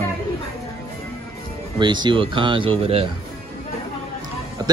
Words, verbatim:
Ready to see what Khan's over there.